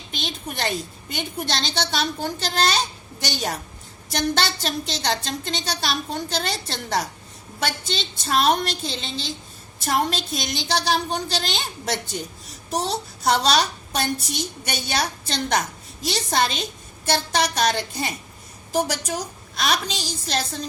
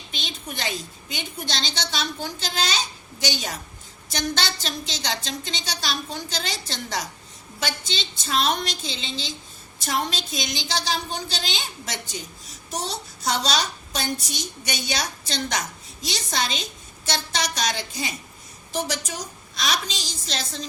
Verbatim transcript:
पीठ खुजाई, पीठ खुजाने का काम कौन कर रहा है? गैया। चंदा चमकेगा, चमकने का काम कौन कर रहा है? चंदा। बच्चे छांव में खेलेंगे, छांव में खेलने का काम कौन कर रहे हैं? बच्चे। तो हवा, पंछी, गैया, चंदा, ये सारे कर्ता कारक हैं। तो बच्चों आपने इस लेसन